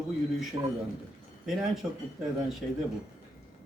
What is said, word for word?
bu yürüyüşüne döndü. Beni en çok mutlu eden şey de bu.